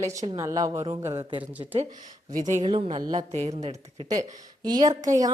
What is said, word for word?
விளைச்சல் நல்லா வருங்கிறத தெரிஞ்சுட்டு விதைகளும் நல்லா தேர்ந்தெடுத்துக்கிட்டு இயற்கையான